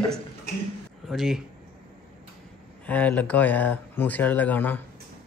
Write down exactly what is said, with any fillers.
जी है लगा होया मूसे वाले दा गाना